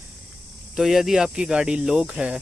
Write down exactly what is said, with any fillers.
तो यदि आपकी गाड़ी लोग है